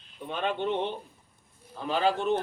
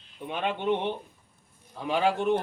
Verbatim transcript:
तुम्हारा गुरु हो, हमारा गुरु हो।